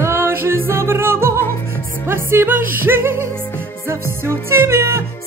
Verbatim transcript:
Даже за врагов спасибо, жизнь, за все тебе